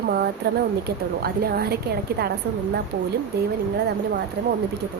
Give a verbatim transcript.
മാത്രമേ ഒന്നിക്കത്തുള്ളൂ. അതിൽ ആരൊക്കെ ഇടയ്ക്ക് തടസ്സം നിന്നാൽ പോലും ദൈവം നിങ്ങളെ തമ്മിൽ മാത്രമേ ഒന്നിപ്പിക്കത്തുള്ളൂ.